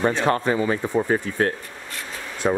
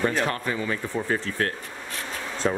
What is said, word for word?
Brent's yeah. confident we'll make the four fifty fit. So